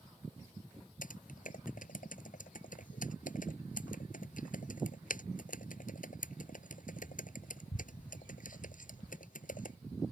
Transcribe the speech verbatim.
(no speech)